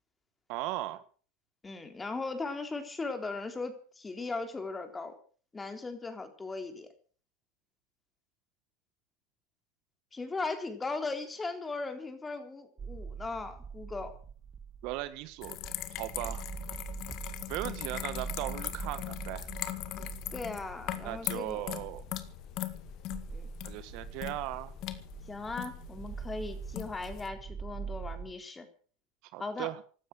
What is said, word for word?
啊，嗯，然后他们说去了的人说体力要求有点高，男生最好多一点。评分还挺高的，一千多人评分五五呢 ，Google。原来你所，好吧，没问题啊，那咱们到时候去看看呗。对啊，那就，那就先这样啊。行啊，我们可以计划一下去多伦多玩密室。好的。好的